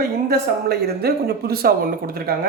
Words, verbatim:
இந்த சம்மில் இருந்து கொஞ்சம் புதுசாக ஒன்று கொடுத்துருக்காங்க.